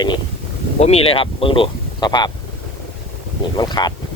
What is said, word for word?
นี่บ่มีเลยครับเบิ่งดูสภาพนี่มันขาด